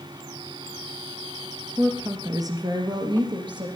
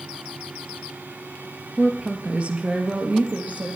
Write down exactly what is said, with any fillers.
Poor Papa isn't very well either, so